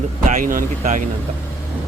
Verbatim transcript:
తాగినోనికి తాగినంత.